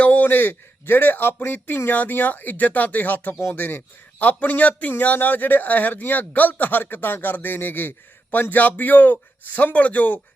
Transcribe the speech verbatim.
ਪਿਓ ਨੇ ਜਿਹੜੇ ਆਪਣੀ ਧੀਆਂ ਦੀਆਂ ਇੱਜ਼ਤਾਂ ਤੇ ਹੱਥ ਪਾਉਂਦੇ ਨੇ, ਆਪਣੀਆਂ ਧੀਆਂ ਨਾਲ ਜਿਹੜੇ ਇਹੋ ਜਿਹੀਆਂ ਗਲਤ ਹਰਕਤਾਂ ਕਰਦੇ ਨੇਗੇ। ਪੰਜਾਬੀਓ ਸੰਭਲ ਜੋ,